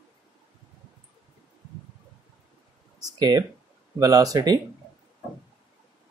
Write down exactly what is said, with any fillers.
escape velocity